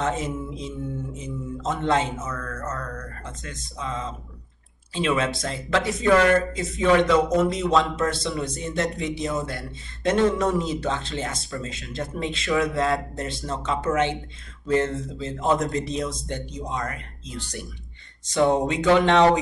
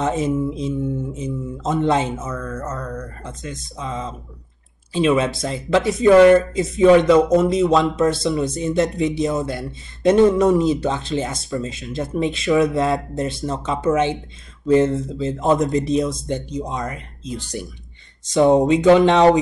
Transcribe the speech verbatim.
uh, in in in online or or what's this um, in your website. But if you're if you're the only one person who's in that video, then then no, no need to actually ask permission. Just make sure that there's no copyright with with all the videos that you are using. So we go now. We